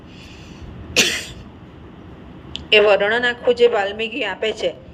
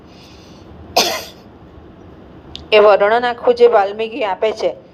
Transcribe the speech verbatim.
એ વર્ણન આખું જે વાલ્મીકી આપે છે